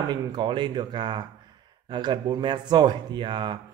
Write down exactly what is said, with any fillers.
mình có lên được à, à, gần bốn mét rồi thì à,